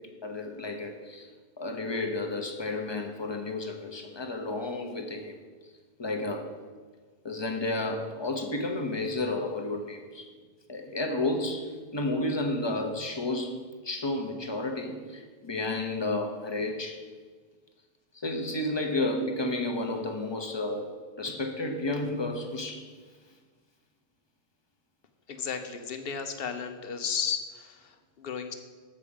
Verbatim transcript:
uh, like a, a revere the Spider-Man for a new generation, and along with him, like uh, Zendaya also become a major uh, Hollywood names. Her roles in the movies and uh, shows show maturity behind uh, her age. So she's like uh, becoming uh, one of the most uh, respected young uh, superstars. Exactly. Zendaya's talent is growing